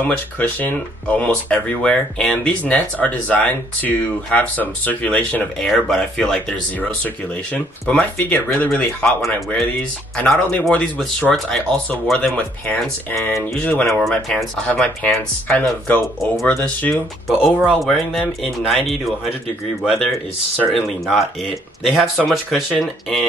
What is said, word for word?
So much cushion almost everywhere, and these nets are designed to have some circulation of air, but I feel like there's zero circulation. But my feet get really really hot when I wear these. I not only wore these with shorts, I also wore them with pants, and usually when I wear my pants, I'll have my pants kind of go over the shoe. But overall, wearing them in ninety to one hundred degree weather is certainly not it. They have so much cushion, and